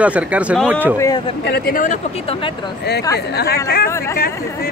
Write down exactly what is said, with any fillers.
acercarse no, mucho. Fíjate, que lo tiene unos poquitos metros. Eh, casi, que, ajá, casi, casi, sí.